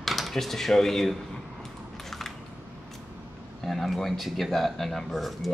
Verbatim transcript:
just to show you, and I'm going to give that a number one.